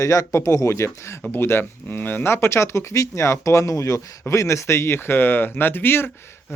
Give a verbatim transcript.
як по погоді буде. На початку квітня планую винести їх на двір,